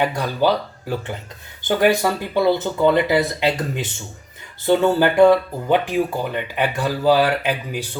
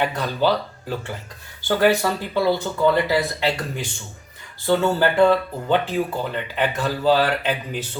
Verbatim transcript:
egg halwa look like. So guys, some people also call it as egg miso. So no matter what you call it, egg halwa or egg miso,